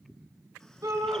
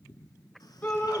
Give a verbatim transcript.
(no speech)